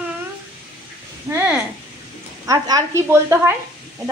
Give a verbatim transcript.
হ্যাঁ আর আর কি বলতে হয়